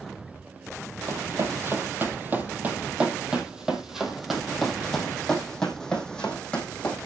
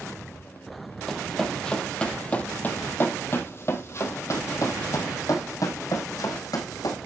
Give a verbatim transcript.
(no speech)